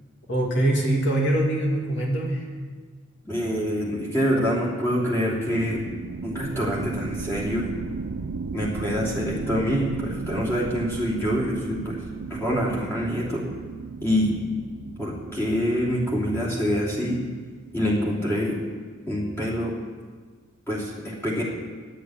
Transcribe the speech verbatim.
Ok, sí, caballero, dígame, coméntame. Eh, es que de verdad no puedo creer que un restaurante tan serio me pueda hacer esto a mí. Pues usted no sabe quién soy yo, yo soy pues Ronald, Ronald Nieto. Y por qué mi comida se ve así y le encontré un pelo, pues es pequeño.